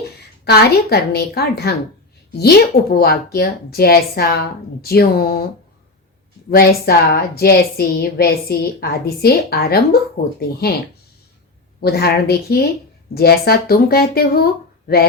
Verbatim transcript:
कार्य करने का ढंग। ये उपवाक्य जैसा, ज्यों, वैसा, जैसे, वैसे आदि से आरंभ होते हैं। उदाहरण देखिए, जैसा तुम कहते हो